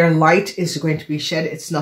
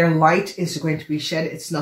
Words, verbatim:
light is going to be shed. It's not